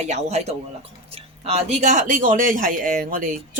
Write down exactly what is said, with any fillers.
有喺度噶啦。啊，呢家呢個咧係誒我哋中